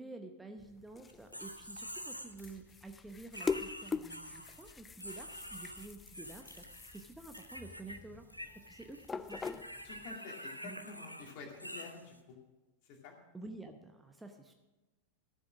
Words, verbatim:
elle n'est pas évidente. Et puis surtout quand tu veux acquérir la culture du coin, où tu débarques, du pays où tu débarques, c'est super important de te connecter aux gens. Parce que c'est eux qui te font. Tout à fait, exactement. Il faut être ouvert du coup, c'est ça? Oui, ah ben, ça c'est